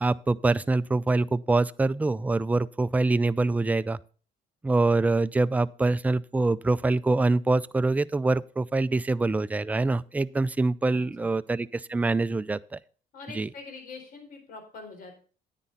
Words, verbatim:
आप personal profile को pause कर दो और वर्क प्रोफ़ाइल इनेबल हो जाएगा। और जब आप पर्सनल प्रो प्रोफ़ाइल को अनपॉज़ करोगे तो वर्क प्रोफ़ाइल डिसेबल हो जाएगा, है ना? एकदम सिंपल अ, तरीके से मैनेज हो जाता है। और एक जी। सेग्रीगेशन भी प्रॉपर हो जाता है।